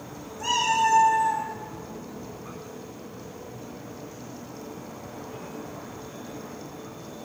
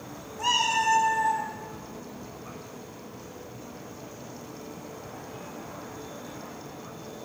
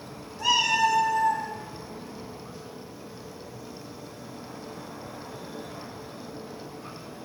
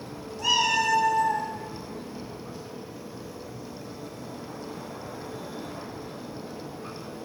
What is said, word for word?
(no speech)